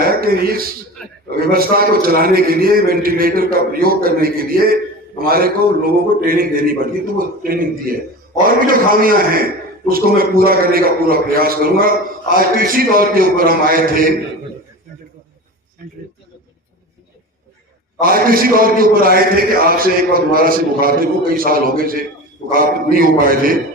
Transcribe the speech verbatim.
है कि इस व्यवस्था को चलाने के लिए वेंटिलेटर का प्रयोग करने के लिए हमारे को लोगों को ट्रेनिंग देनी पड़ती, तो वो ट्रेनिंग दी है। और भी जो खामियां हैं उसको मैं पूरा करने का पूरा प्रयास करूंगा। आज तो इसी दौर के ऊपर हम आए थे आज तो इसी दौर के ऊपर आए थे कि आपसे एक बार दोबारा से मुखातिब हो, कई साल हो गए थे मुखातिब नहीं हो पाए थे।